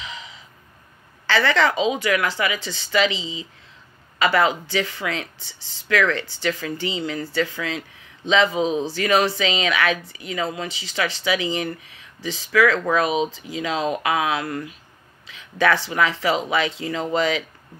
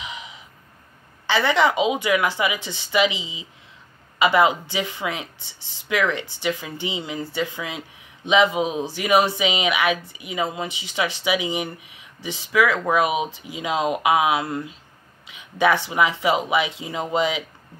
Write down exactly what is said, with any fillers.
as I got older and I started to study about different spirits, different demons, different levels, you know what I'm saying? I, you know, once you start studying the spirit world, you know, um, that's when I felt like, you know what,